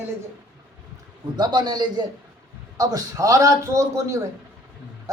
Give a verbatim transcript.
लेजे, खुदा बने लीजिए। अब सारा चोर को नहीं हुए